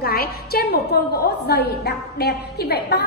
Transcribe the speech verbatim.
gái trên một phôi gỗ dày đặc đẹp thì phải bao